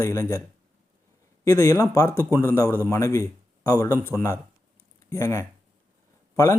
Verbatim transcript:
இளைஞர். இதையெல்லாம் பார்த்து கொண்டிருந்த அவரது மனைவி அவரிடம் சொன்னார், ஏங்க, பழங்க